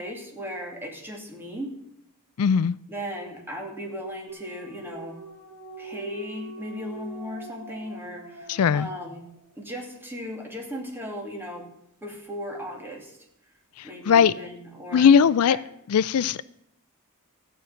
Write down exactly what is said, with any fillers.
place where it's just me, Mhm. then I would be willing to, you know, pay maybe a little more or something or Sure. um just to just until, you know, before August, maybe Right. even Well, you or know what? This is